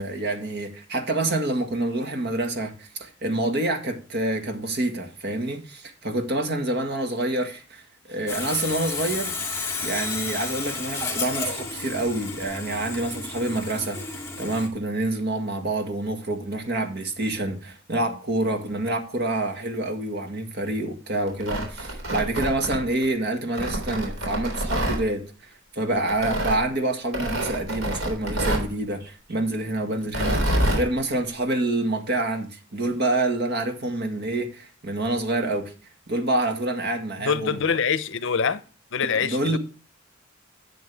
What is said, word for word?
يعني حتى مثلا لما كنا بنروح المدرسة، المواضيع كانت كانت بسيطة، فاهمني؟ فكنت مثلا زمان وانا صغير، آه، انا اصلا وانا صغير يعني عايز اقول لك ان انا كنت بعمل صحاب كتير قوي. يعني عندي مثلا صحاب المدرسة، تمام، كنا ننزل نقعد مع بعض ونخرج نروح نلعب بلاي ستيشن، نلعب كورة. كنا بنلعب كورة حلوة قوي وعاملين فريق وبتاع وكده. بعد كده مثلا ايه، نقلت مدرسة تانية فعملت صحاب جداد. فبقى بقى عندي بقى صحاب المدرسة القديمة وصحاب المدرسة الجديدة، بنزل هنا وبنزل هنا. غير مثلا صحاب المنطقة عندي دول بقى اللي أنا عارفهم من إيه، من وأنا صغير قوي. دول بقى على طول أنا قاعد دول دول, دول معاهم. العشق دول، ها دول العشق دول. دول